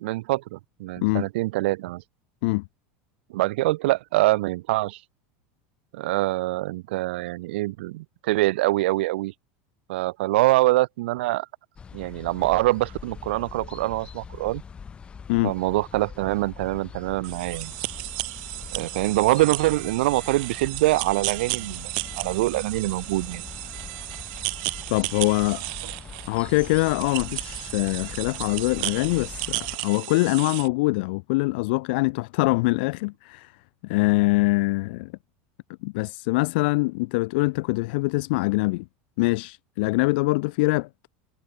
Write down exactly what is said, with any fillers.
من فترة من امم سنتين تلاتة مثلا. امم بعد كده قلت لأ، آه ما ينفعش. آه أنت يعني إيه ب- بتبعد أوي أوي أوي. ف- فاللي هو بدأت إن أنا يعني لما أقرب بس من القرآن أقرأ قرآن وأسمع قرآن. امم فالموضوع اختلف تماما تماما تماما معايا يعني. آه، فاهم؟ ده بغض النظر إن أنا معترض بشدة على الأغاني ال- على ذوق الأغاني اللي موجود يعني. طب هو هو كده كده اه مفيش آه، خلاف على ذوق الاغاني، بس هو كل الانواع موجوده وكل الاذواق يعني تحترم من الاخر. آه بس مثلا انت بتقول انت كنت بتحب تسمع اجنبي. ماشي، الاجنبي ده برضه فيه راب.